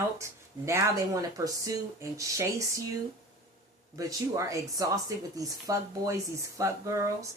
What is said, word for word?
out. Now they want to pursue and chase you. But you are exhausted with these fuck boys, these fuck girls.